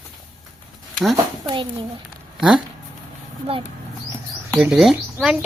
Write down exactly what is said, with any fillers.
ఏంటిది?